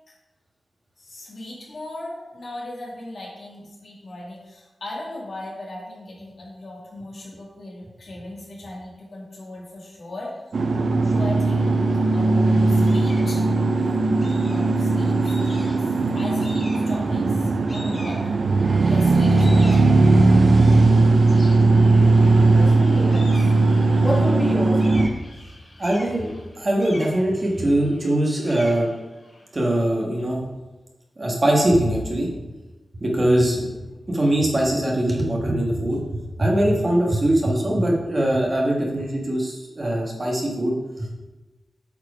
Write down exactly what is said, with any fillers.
Sweet more. Nowadays, I've been liking sweet more. I think I don't know why, but I've been getting a lot more sugar cra- cravings, which I need to control for sure. So I think um, sweet, a lot of sweets, ice cream, chocolates, no matter what. Yes, sweet is better. What would be yours? I will I will definitely to choose uh, the you know a spicy thing actually, because for me spices are really important in the food. I'm very fond of sweets also, but uh, I will definitely choose uh, spicy food